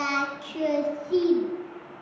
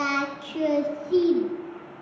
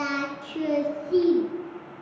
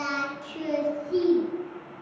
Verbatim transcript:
atrazine